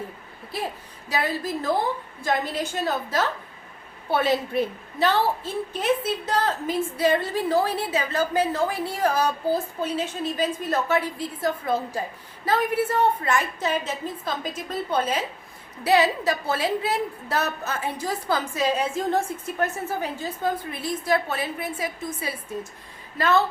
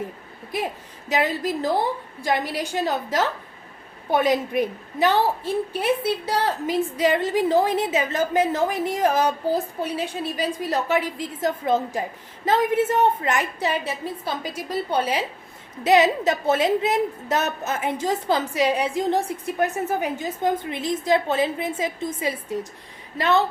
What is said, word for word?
Okay, there will be no germination of the pollen grain. Now, in case if the means there will be no any development, no any uh, post pollination events will occur if it is of wrong type. Now, if it is of right type, that means compatible pollen, then the pollen grain, the uh, angiosperms, as you know, sixty percent of angiosperms release their pollen grains at two cell stage. Now